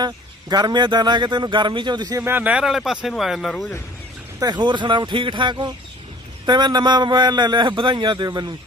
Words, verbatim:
ਗਰਮੀਆਂ ਦਿਨ ਆ ਗਏ ਤੈਨੂੰ ਗਰਮੀ ਚ ਆਉਂਦੀ ਸੀ ਮੈਂ ਨਹਿਰ ਵਾਲੇ ਪਾਸੇ ਨੂੰ ਆ ਜਾਂਦਾ ਰੋਜ਼। ਤੇ ਹੋਰ ਸੁਣਾਓ ਠੀਕ ਠਾਕ ਹੋ? ਤੇ ਮੈਂ ਨਵਾਂ ਮੋਬਾਈਲ ਲੈ ਲਿਆ, ਵਧਾਈਆਂ ਦਿਓ ਮੈਨੂੰ।